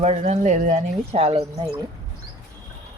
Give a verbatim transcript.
పడడం లేదు కానీ ఇవి చాలా ఉన్నాయి.